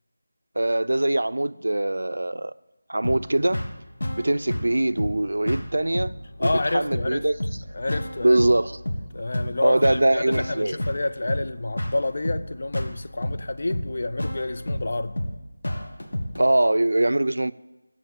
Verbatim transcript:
آه، ده زي عمود آه، عمود كده، بتمسك بايد وايد تانية اه عرفت وتتحمل بايدك. عرفت عرفت عرفت بالظبط. تمام، اللي هو هو في ده ده الفيديوهات اللي احنا ايموس. بنشوفها ديت، العيال المعضله ديت اللي هم بيمسكوا عمود حديد ويعملوا جسمهم بالعرض. اه يعملوا جسمهم